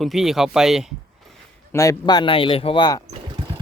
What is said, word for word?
คุณพี่เขาไปในบ้านในเลยเพราะว่า